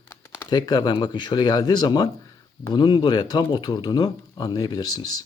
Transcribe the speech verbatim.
Tekrardan bakın şöyle geldiği zaman bunun buraya tam oturduğunu anlayabilirsiniz.